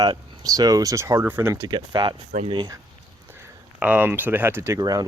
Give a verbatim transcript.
So it was just harder for them to get fat from me. Um, so they had to dig around